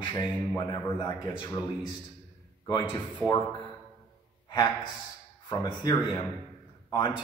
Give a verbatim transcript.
chain whenever that gets released, going to fork Hex from Ethereum onto